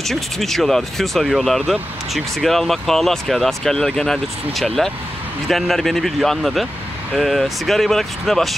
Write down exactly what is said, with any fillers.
Çünkü tütün içiyorlardı, tütün sarıyorlardı. Çünkü sigara almak pahalı askerde. Askerler genelde tütün içerler. Gidenler beni biliyor, anladı. Ee, sigarayı bırakıp tütüne başlıyor.